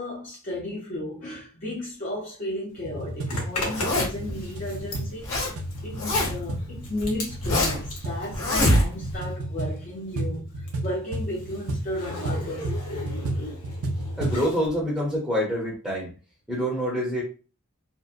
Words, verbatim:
a steady flow, week stops feeling chaotic. Morning doesn't need urgency, it, uh, it needs presence. That's when time start working you, working with you instead of others. A growth also becomes a quieter with time. You don't notice it